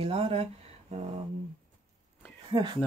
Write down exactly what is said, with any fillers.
similare. Um, da.